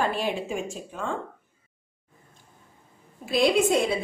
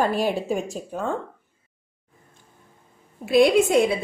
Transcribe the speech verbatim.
தனியாக எடுத்து வச்சுக்கலாம். கிரேவி செய்கிறது